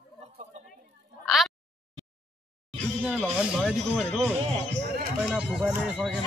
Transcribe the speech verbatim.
लगन भइदिएको भनेको पहिला फुपाले सकेन